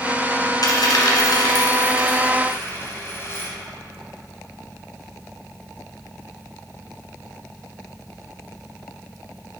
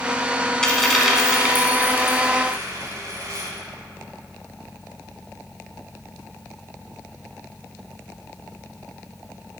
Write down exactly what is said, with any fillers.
(no speech)